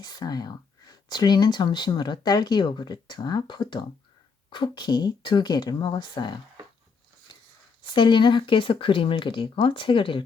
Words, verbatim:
했어요. 줄리는 점심으로 딸기 요구르트와 포도, 쿠키 두 개를 먹었어요. 셀리는 학교에서 그림을 그리고 책을 읽고